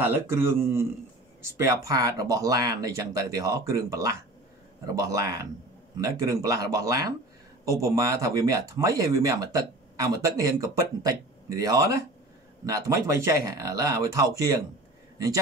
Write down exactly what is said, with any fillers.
แต่ละเครื่องสเปียร์พาร์ระบบลานในจังแต่ที่เขาเครื่องปลาระบบลานนะเครื่องปลาระบบลานอุปมาถ้าวิเมียทำไมวิเมียมาตึกเอามาตึกเห็นกับปิดติดที่เขานะนะทำไมทำไมใช่ฮะแล้วไปเท่าเคียง